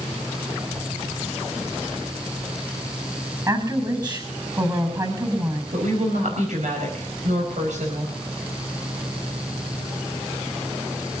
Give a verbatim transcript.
After which, over a pint of wine. But we will not be dramatic, nor personal.